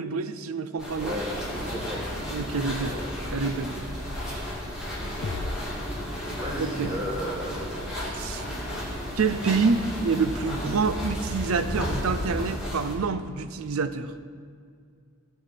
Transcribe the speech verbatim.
Le Brésil, si je me trompe pas. Ouais, ok, je suis allé bien. Okay. Quel pays est le plus grand utilisateur d'Internet par nombre d'utilisateurs?